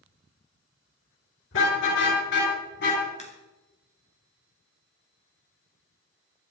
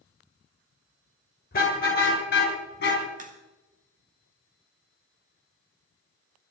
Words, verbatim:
(no speech)